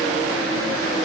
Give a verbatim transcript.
(no speech)